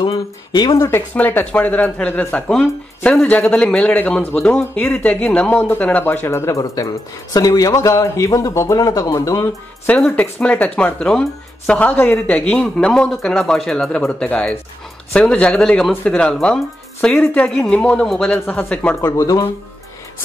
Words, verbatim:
ಈ ಒಂದು ಟೆಕ್ಸ್ಟ್ ಮೇಲೆ ಟಚ್ ಮಾಡಿದ್ರೆ ಅಂತ ಹೇಳಿದ್ರೆ ಸಾಕು. ಈ ಒಂದು ಜಾಗದಲ್ಲಿ ಮೇಲ್ಗಡೆ ಗಮನಿಸಬಹುದು ಈ ರೀತಿಯಾಗಿ ನಮ್ಮ ಒಂದು ಕನ್ನಡ ಭಾಷೆ ಹೇಳಿದ್ರೆ ಬರುತ್ತೆ. ಸೊ ನೀವು ಯಾವಾಗ ಈ ಒಂದು ಬಬಲ್ ಅನ್ನು ತಗೊಂಡ್ಬಂದು ಸೊ ಒಂದು ಟೆಕ್ಸ್ಟ್ ಮೇಲೆ ಟಚ್ ಮಾಡ್ತಿರೋ ಸೊ ಆಗ ಈ ರೀತಿಯಾಗಿ ನಮ್ಮ ಒಂದು ಕನ್ನಡ ಭಾಷೆ ಹೇಳಿದ್ರೆ ಬರುತ್ತೆ ಗಾಯ್ಸ್. ಸೊ ಈ ಒಂದು ಜಾಗದಲ್ಲಿ ಗಮನಿಸ್ತಿದ್ದೀರಾ ಅಲ್ವಾ. ಸೊ ಈ ರೀತಿಯಾಗಿ ನಿಮ್ಮ ಒಂದು ಮೊಬೈಲ್ ಅಲ್ಲಿ ಸಹ ಸೆಟ್ ಮಾಡ್ಕೊಳ್ಬಹುದು.